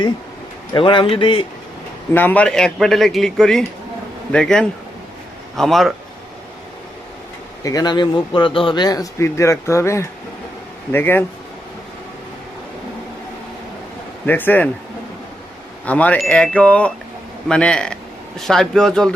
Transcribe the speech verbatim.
এখন আমি যদি নাম্বার এক প্যাডেলে ক্লিক করি, দেখেন আমার এখানে আমি মুভ করাতে হবে, স্পিড দিয়ে রাখতে হবে। দেখেন দেখছেন আমার একও মানে ষাট চলতে